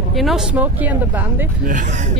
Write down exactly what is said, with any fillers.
You know Smokey and the Bandit? Yeah.